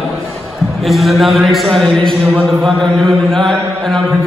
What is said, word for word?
This is another exciting edition of what the fuck I'm doing tonight, and I'm